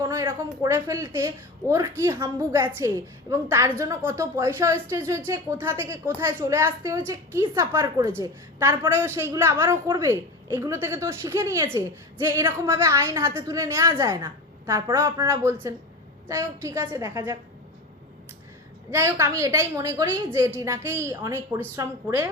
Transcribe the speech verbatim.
কোনো এরকম করে ফেলতে ওর কি হাম্বু গেছে এবং তার জন্য কত পয়সা ওয়েস্টেজ হয়েছে, কোথা থেকে কোথায় চলে আসতে হয়েছে, কি সাফার করেছে, তারপরেও সেইগুলো আবারও করবে। এগুলো থেকে তো শিখে নিয়েছে যে এরকমভাবে আইন হাতে তুলে নেওয়া যায় না, তারপরেও আপনারা বলছেন। যাই হোক, ঠিক আছে, দেখা যাক। যাই হোক, আমি এটাই মনে করি যে টিনাকেই অনেক পরিশ্রম করে